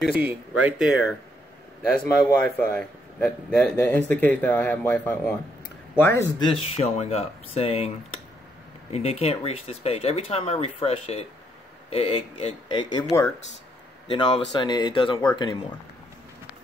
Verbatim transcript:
you see right there, that's my Wi-Fi. That that that indicates that I have Wi-Fi on. Why is this showing up saying they can't reach this page? Every time I refresh it, it it it, it works. Then all of a sudden it, it doesn't work anymore.